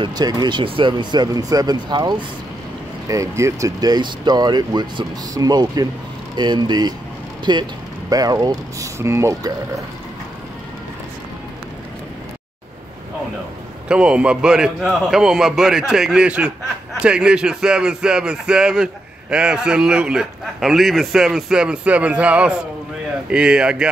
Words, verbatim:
Technician seven seven seven's house and get today started with some smoking in the pit barrel smoker. Oh no. Come on, my buddy. Oh, no. Come on, my buddy technician technician seven seven seven. Absolutely. I'm leaving seven seven seven's house. Oh, man. Yeah, I got